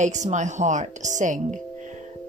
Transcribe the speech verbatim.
makes my heart sing.